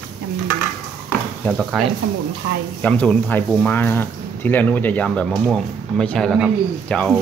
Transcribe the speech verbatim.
ยำยำตะไคร้ยำสมุนไพรยำสมุนไพรปูม้านะฮะที่แรกนึกว่าจะยำแบบมะม่วงไม่ใช่แล้วครับจะเอา